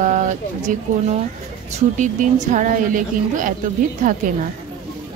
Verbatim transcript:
যে কোনো ছুটির দিন ছাড়া এলে কিন্তু এত ভিড় থাকে না।